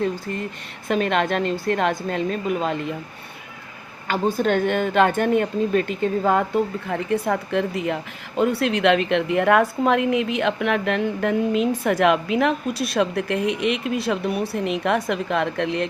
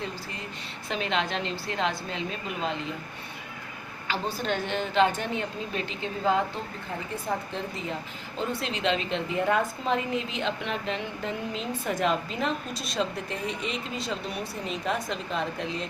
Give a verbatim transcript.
उसी समय राजा ने उसे राजमहल में बुलवा लिया। अब उस राजा ने अपनी बेटी के विवाह तो भिखारी के साथ कर दिया और उसे विदा भी कर दिया। राजकुमारी ने भी अपना दंड दंडमीन सजा बिना कुछ शब्द कहे, एक भी शब्द मुंह से नहीं कहा, स्वीकार कर लिया।